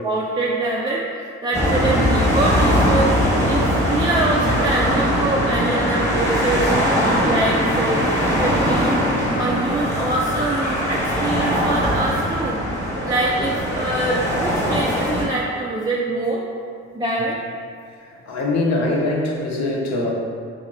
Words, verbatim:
haunted level that couldn't leave out. If, if we are also traveling to American places like so, it would be a huge awesome experience for us too. Like if uh, which places you like to visit more, David? I mean, I like to visit. Uh,